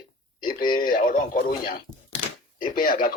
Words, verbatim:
Ipe, I don't call you. Ipe, I got